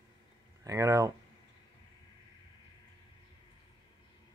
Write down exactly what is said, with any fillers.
Hang it out.